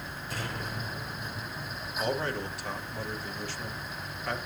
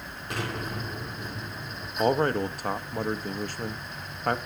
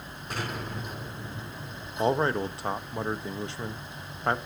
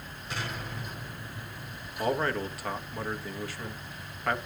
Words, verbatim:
All right, old top, muttered the Englishman.